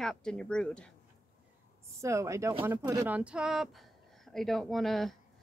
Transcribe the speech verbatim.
capped in your brood. So I don't want to put it on top. I don't want to